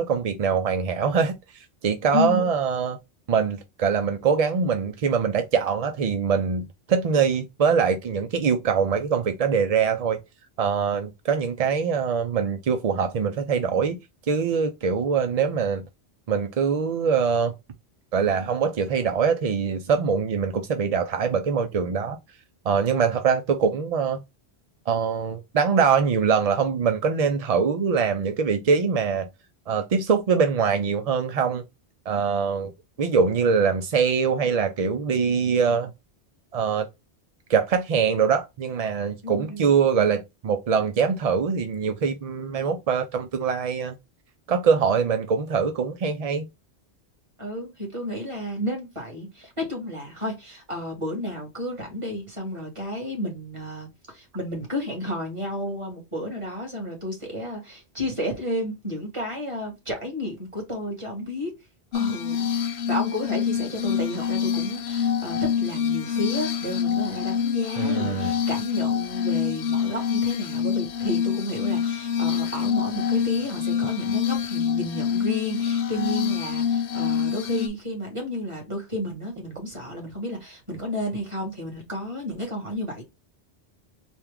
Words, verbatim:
công việc nào hoàn hảo hết, chỉ có, Ừm. ơ, mình, gọi là, mình cố gắng mình khi mà mình đã chọn á thì mình thích nghi với lại cái những cái yêu cầu mà cái công việc đó đề ra thôi. Ờ, có những cái, ơ, mình chưa phù hợp thì mình phải thay đổi, chứ, kiểu, ơ, nếu mà mình cứ, ơ, gọi là, hông có chịu thay đổi á thì sớm muộn gì mình cũng sẽ bị đào thải bởi cái môi trường đó. Ờ, nhưng mà thật ra tôi cũng, ơ, ờ, đắn đo nhiều lần là hông mình có nên thử làm những cái vị trí mà, ờ, tiếp xúc với bên ngoài nhiều hơn hông? Ờ, ví dụ như là làm sale hay là, kiểu, đi, ơ, ờ, gặp khách hàng đồ đó, nhưng mà cũng Ừm. chưa, gọi là, một lần dám thử thì nhiều khi, ưm, mai mốt, ơ, trong tương lai, ơ, có cơ hội thì mình cũng thử cũng hay hay. Ừ, thì tôi nghĩ là nên vậy. Nói chung là thôi, ờ, bữa nào cứ rảnh đi, xong rồi cái mình, ờ, mình mình cứ hẹn hò nhau qua một bữa nào đó, xong rồi tôi sẽ chia sẻ thêm những cái, ơ, trải nghiệm của tôi cho ông biết. Ừ, và ông cũng có thể chia sẻ cho tôi, tại vì thật ra tôi cũng, ờ, thích làm nhiều phía để mà mình có thể đánh giá rồi Ừm. cảm nhận về mọi góc như thế nào. Bởi vì thì tôi cũng hiểu là, ờ, ở mỗi một cái phía họ sẽ có những cái góc nhìn nhìn nhận riêng. Tuy nhiên là, ờ, đôi khi khi mà giống như là đôi khi mình á thì mình cũng sợ là mình không biết là mình có nên hay không, thì mình có những cái câu hỏi như vậy.